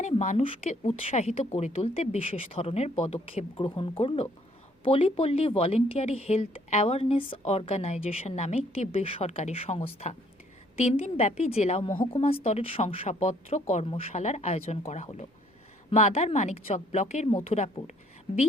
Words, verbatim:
মানুষকে উৎসাহিত করে তুলতে বিশেষ ধরনের পদক্ষেপ গ্রহণ করল পলিপল্লী ভলেন্টিয়ারি হেলথ অ্যাওয়ারনেস অর্গানাইজেশন নামে একটি বেসরকারি সংস্থা। তিন দিন ব্যাপী জেলা ও মহকুমা স্তরের শংসাপত্র কর্মশালার আয়োজন করা হলো। মাদার মানিকচক ব্লকের মথুরাপুর বি